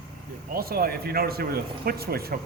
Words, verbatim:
Also, if you notice, there was a foot switch hook